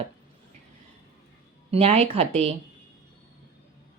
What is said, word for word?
न्याय खाते,